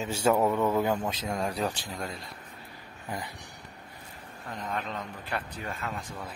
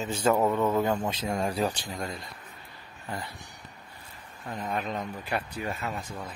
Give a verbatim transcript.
Bizda obro' bo'lgan mashinalarni yopishini qaranglar. Mana. Mana Arlando, Captiva hammasi bor.